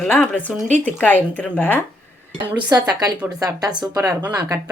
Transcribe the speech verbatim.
நல்லா அப்படி சுண்டி திக்காயிரும். திரும்ப முழுசாக தக்காளி போட்டு சாப்பிட்டா சூப்பராக இருக்கும். நான் கட்